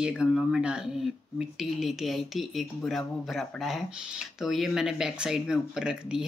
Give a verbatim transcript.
ये गमलों में डाल मिट्टी लेके आई थी, एक बुरा वो भरा पड़ा है, तो ये मैंने बैक साइड में ऊपर रख दी है।